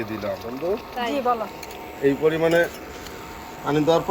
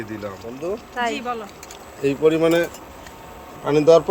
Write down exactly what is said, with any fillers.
দিলাম বন্ধু জি বলো এই পরিমাণে পানি দেওয়ার